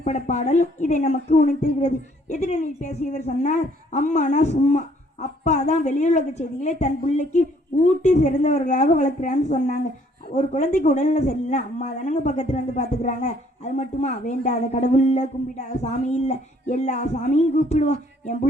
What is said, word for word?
பாடல் இதை நமக்கு உணர்த்துகிறது. எதிரணியில் பேசியவர் சொன்னார், அம்மானா சும்மா, அப்பா தான் வெளியுலக செய்திகளை தன் பிள்ளைக்கு ஊட்டி சிறந்தவர்களாக வளர்க்குறான்னு சொன்னாங்க. ஒரு குழந்தைக்கு உடல்நிலை சரியில்லை, அம்மா தானங்க பக்கத்துல இருந்து பார்த்துக்கிறாங்க. அது மட்டுமா, வேண்டாத கடவுள் இல்லை, கும்பிடாத சாமி இல்லை, எல்லா சாமியும் கூப்பிடுவா. என்